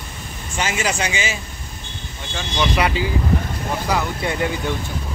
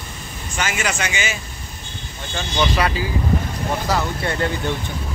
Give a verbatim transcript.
सांगे सांगे अच्छा वर्षा टी वर्षा होचे भी देउछ।